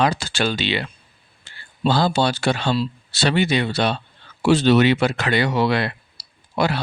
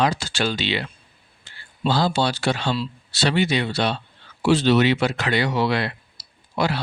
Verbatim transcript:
अर्थ चल दिए। वहाँ पहुँचकर हम सभी देवता कुछ दूरी पर खड़े हो गए और